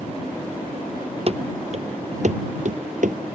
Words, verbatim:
(no speech)